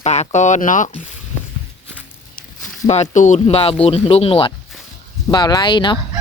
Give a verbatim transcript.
ป่าก้อนเนาะบ่าวตูนบ่าวบุญลุงหนวดบ่าวไล่เนาะ